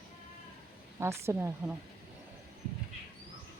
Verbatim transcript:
আসছে না এখনো।